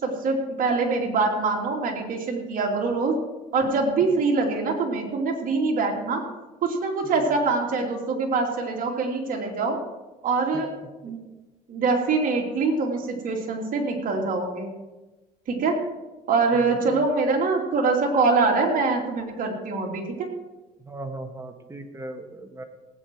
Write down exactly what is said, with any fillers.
सबसे पहले मेरी बात मानो, मेडिटेशन किया करो रोज, और जब भी फ्री लगे ना तुम्हें, तुमने फ्री नहीं बैठना, कुछ ना कुछ ऐसा काम, चाहे दोस्तों के पास चले जाओ, कहीं चले जाओ, और डेफिनेटली तुम इस सिचुएशन से निकल जाओगे, ठीक है। और चलो मेरा ना थोड़ा सा कॉल आ रहा है, मैं तुम्हें करती हूँ अभी, ठीक है। हाँ हाँ हाँ ठीक है। मैं